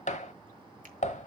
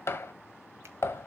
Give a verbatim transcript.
(no speech)